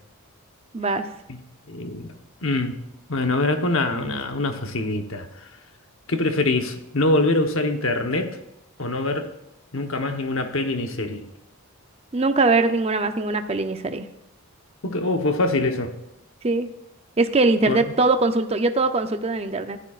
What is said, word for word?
Vas. Mm, bueno, a ver, acá una, una, una facilita. ¿Qué preferís? ¿No volver a usar internet o no ver nunca más ninguna peli ni serie? Nunca ver ninguna más, ninguna peli ni serie. Ok, oh, fue fácil eso. Sí. Es que el internet Bueno, todo consulto, yo todo consulto en el internet.